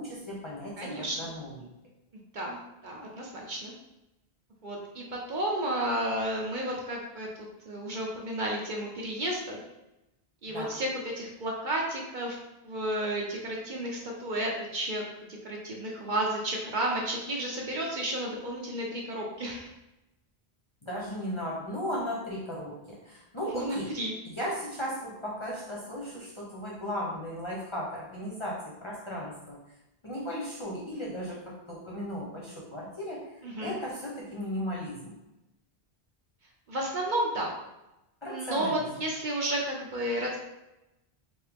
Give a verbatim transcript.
том числе понятие Конечно. эргономики. Да, да, однозначно. Вот. И потом, а, мы вот как бы тут уже упоминали тему переезда. И вот Да. всех вот этих плакатиков, э, декоративных статуэточек, декоративных вазочек, рамочек, их же соберется еще на дополнительные три коробки. Даже не на одну, а на три коробки. Ну, На окей. три. Я сейчас вот пока что слышу, что твой главный лайфхак организации пространства в небольшой или даже, как ты упомянул, в большой квартире — Мгм. это все-таки минимализм, В основном, да. Но вот рационализм. если уже как бы